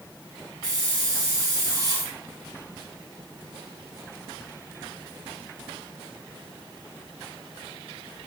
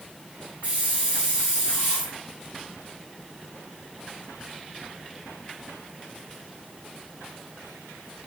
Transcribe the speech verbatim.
(no speech)